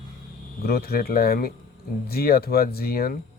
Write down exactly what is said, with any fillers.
growth रेटलाई हामी जी अथवा जीएन